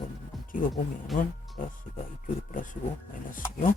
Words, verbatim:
넘기고 보면은 플러스가 이쪽이 플러스고 마이너스요.